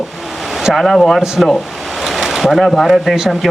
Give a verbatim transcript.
చాలా వార్స్లో మన భారతదేశంకి